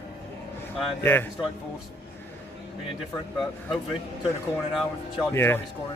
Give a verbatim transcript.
And uh, yeah. Strike Force been indifferent, but hopefully turn a corner now with Charlie yeah. Charlie scoring.